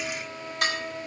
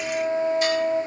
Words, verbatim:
(no speech)